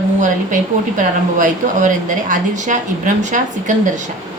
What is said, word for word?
ಮೂವರಲ್ಲಿ ಪೈಪೋಟಿ ಪ್ರಾರಂಭವಾಯಿತು. ಅವರೆಂದರೆ ಆದಿಲ್ ಶಾ, ಇಬ್ರಾಹಿಂ ಶಾ, ಸಿಕಂದರ್ ಶಾ.